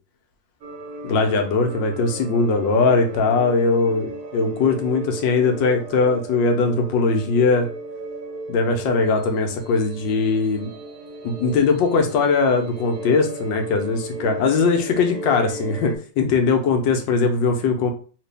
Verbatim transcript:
Gladiador, que vai ter o segundo agora e tal. Eu, eu curto muito, assim, ainda tu é, tu, é- tu é da antropologia, deve achar legal também essa coisa de entender um pouco a história do contexto, né? Que às vezes fica, às vezes a gente fica de cara, assim, entender o contexto, por exemplo, ver um filme com